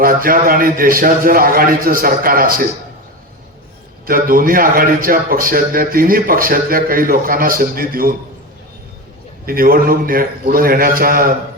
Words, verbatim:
राज्यात आणि देशात जर आघाडीचं सरकार असेल त्या दोन्ही आघाडीच्या पक्षातल्या तिन्ही पक्षातल्या काही लोकांना संधी देऊन ही निवडणूक पुढे नेण्याचा